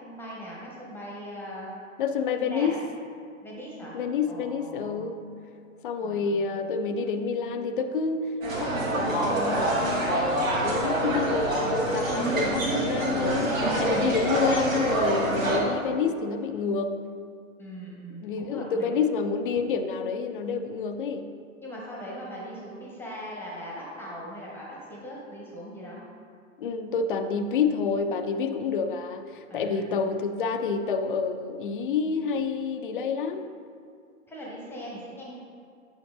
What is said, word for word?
Sân bay nào? Có sân bay uh, Đâu sân bay Venice. Venice hả? Venice, Venice, ừ. Xong rồi uh, tôi mới đi đến Milan thì tôi cứ đi đến Venice thì nó bị ngược. Ừ. Vì từ Venice mà muốn đi đến điểm nào đấy thì nó đều bị ngược ấy. Nhưng mà sau đấy mà bà đi xuống Pisa là bà bắt tàu hay là bà bắt xe bus đi xuống gì đó? Ừ, tôi toàn đi buýt thôi, bà đi buýt cũng được à. Tại vì tàu thực ra thì tàu ở Ý hay delay lắm. Thế là đi xe thì sẽ nhanh.